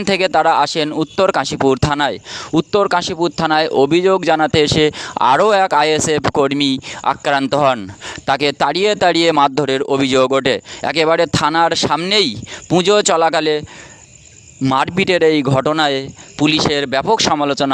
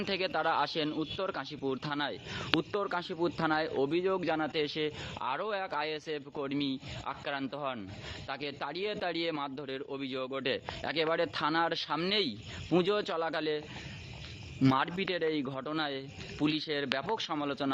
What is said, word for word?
থেকে তারা আসেন উত্তর কাশীপুর থানায়। উত্তর কাশীপুর থানায় অভিযোগ জানাতে এসে আরও এক আইএসএফ কর্মী আক্রান্ত হন। তাকে তাড়িয়ে তাড়িয়ে মারধরের অভিযোগ ওঠে। একেবারে থানার সামনেই পুজো চলাকালে মারপিটের এই ঘটনায় পুলিশের ব্যাপক সমালোচনা